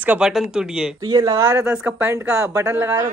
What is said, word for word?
इसका बटन टूट गया। तो ये लगा रहा था, इसका पैंट का बटन लगा रहा था।